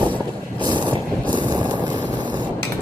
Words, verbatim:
(no speech)